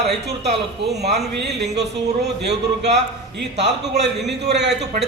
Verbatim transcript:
ರಾಯಚೂರು ತಾಲೂಕು ಮಾನ್ವಿ, ಲಿಂಗಸೂರು, ದೇವದುರ್ಗ ಈ ತಾಲೂಕುಗಳಲ್ಲಿ ಇನ್ನಿದುವರೆಗೆ ಆಯಿತು ಪಡಿ